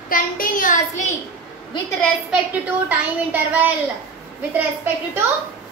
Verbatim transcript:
continuously with respect to time interval, with respect to